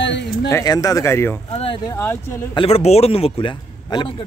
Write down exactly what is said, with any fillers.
എന്താ അത് കാര്യം? അതായത് ആഴ്ചയിൽ അല്ല ഇവിടെ ബോർഡൊന്നും വെക്കൂല.